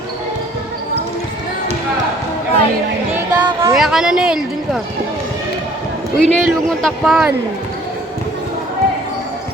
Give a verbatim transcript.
Kuya ka na, Nel. Dun ka. Uy, Nel, huwag mong takpan.